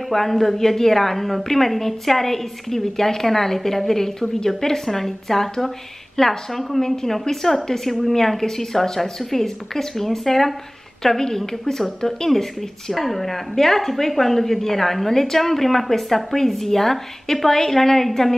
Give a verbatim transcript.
quando vi odieranno. Prima di iniziare iscriviti al canale per avere il tuo video personalizzato, lascia un commentino qui sotto e seguimi anche sui social, su Facebook e su Instagram. Trovi il link qui sotto in descrizione. Allora, beati voi quando vi odieranno. Leggiamo prima questa poesia e poi l'analizziamo